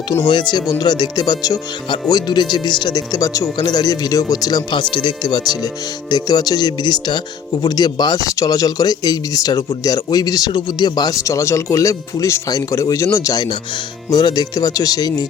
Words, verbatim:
নতুন হয়েছে বন্ধুরা, দেখতে পাচ্ছ। আর ওই দূরে যে ব্রিজটা দেখতে পাচ্ছ, ওখানে দাঁড়িয়ে ভিডিও করছিলাম ফার্স্টে, দেখতে পাচ্ছিলে দেখতে পাচ্ছ যে ব্রিজটা উপর দিয়ে বাস চলাচল করে, এই ব্রিজটার উপর দিয়ে। আর ওই ব্রিজটার উপর দিয়ে বাস চলাচল করলে পুলিশ ফাইন করে, ওই জন্য যায় না বন্ধুরা। দেখতে পাচ্ছ সেই